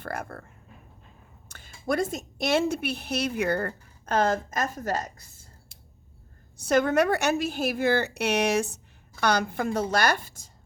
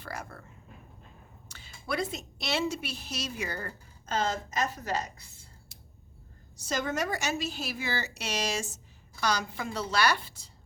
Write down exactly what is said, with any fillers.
forever. What is the end behavior of f of x? So remember, end behavior is um, from the left